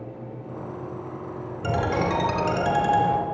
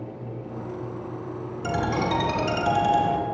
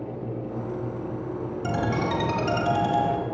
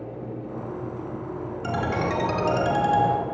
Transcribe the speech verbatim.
(no speech)